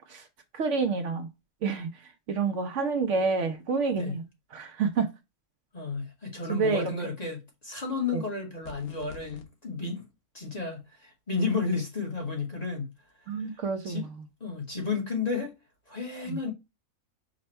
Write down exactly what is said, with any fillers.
스크린이랑 이런 거 하는 게 꿈이긴 네. 해요. 어, 저는 뭐 같은 거 이렇게 사놓는 네. 거를 별로 안 좋아하는 미, 진짜 미니멀리스트다 보니까는 그러시구나. 집, 어, 집은 큰데 휑한